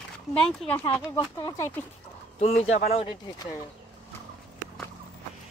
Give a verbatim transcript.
Bank ঠিক আছে, আগে দশ টাকা চাই। তুমি যা বানাও ওটা ঠিক আছে।